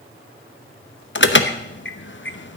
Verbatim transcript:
(no speech)